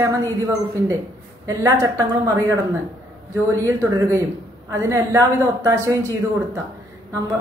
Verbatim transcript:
ക്ഷേമനീതി വകുപ്പിന്റെ എല്ലാ ചട്ടങ്ങളും മറികടന്ന് ജോലിയിൽ തുടരുകയും അതിന് എല്ലാവിധ ഒത്താശയും ചെയ്തു കൊടുത്ത നമ്മൾ